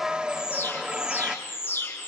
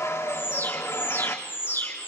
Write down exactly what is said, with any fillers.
(no speech)